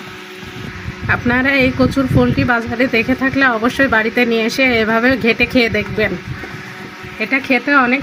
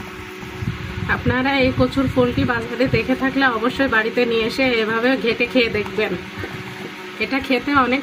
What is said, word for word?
আপনারা এই কচুর ফুলটি বাজারে দেখে থাকলে অবশ্যই বাড়িতে নিয়ে এসে এভাবে ঘেটে খেয়ে দেখবেন। এটা খেতে অনেক